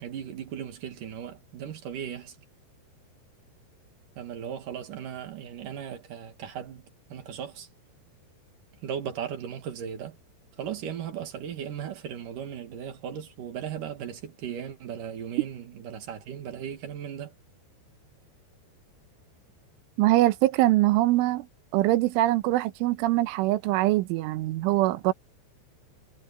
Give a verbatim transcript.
هي دي دي كل مشكلتي، ان هو ده مش طبيعي يحصل. اما اللي هو خلاص انا يعني انا ك... كحد، انا كشخص لو بتعرض لموقف زي ده، خلاص يا اما هبقى صريح يا اما هقفل الموضوع من البداية خالص، وبلاها بقى بلا ست ايام بلا يومين بلا ساعتين بلا اي كلام من ده. ما هي الفكرة ان هما اوريدي فعلا كل واحد فيهم كمل حياته عادي، يعني هو